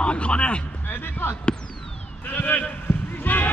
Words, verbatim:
I got it.